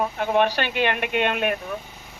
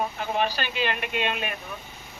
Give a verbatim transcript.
ఒక వర్షంకి ఎండకి ఏం లేదు.